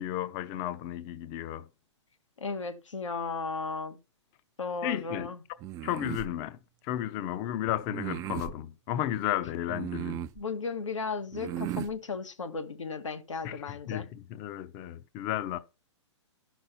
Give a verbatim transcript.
gidiyor. Hacın altına iki gidiyor. Evet ya. Neyse. Doğru. Çok, Hmm. çok üzülme. Çok üzülme. Bugün biraz seni Hmm. hırpaladım. Ama güzeldi, eğlenceli. Hmm. Bugün birazcık Hmm. kafamın çalışmadığı bir güne denk geldi bence. Evet evet. Güzel lan.